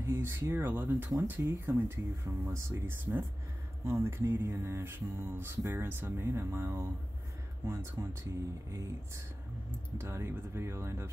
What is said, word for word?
Hayes here, eleven twenty, coming to you from West Ladysmith on the Canadian Nationals Bear and Submain at mile one twenty-eight point eight with the video lined up.